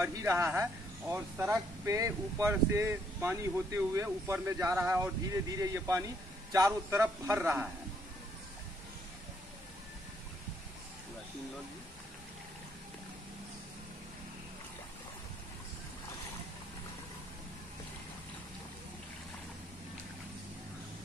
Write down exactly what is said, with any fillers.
बढ़ ही रहा है और सड़क पे ऊपर से पानी होते हुए ऊपर में जा रहा है और धीरे धीरे ये पानी चारों तरफ भर रहा है।